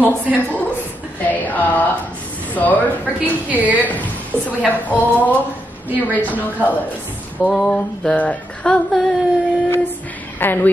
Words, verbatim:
More samples. They are so freaking cute. So we have all the original colors. All the colors. And we